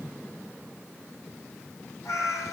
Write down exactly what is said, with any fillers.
(no speech)